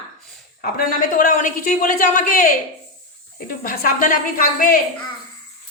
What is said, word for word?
আপনার নামে তো ওরা অনেক কিছুই বলেছে আমাকে, একটু সাবধানে আপনি থাকবেন।